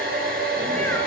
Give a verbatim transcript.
(no speech)